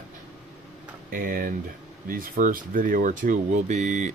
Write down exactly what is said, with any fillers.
and these first video or two will be